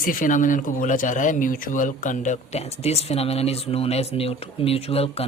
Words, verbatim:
इसी फिनोमेनन को बोला जा रहा है mutual conductance. This phenomenon is known as mutual